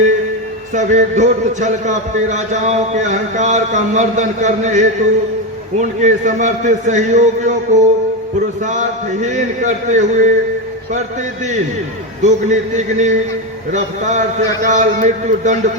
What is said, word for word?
सभी धूर्त छल कपटी राजाओं के अहंकार का मर्दन करने हेतु उनके समर्थित सहयोगियों को पुरुषार्थहीन करते हुए प्रतिदिन दुगनी तिगनी रफ्तार से अकाल मृत्यु दंड